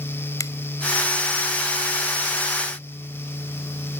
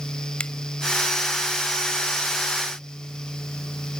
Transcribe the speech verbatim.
(no speech)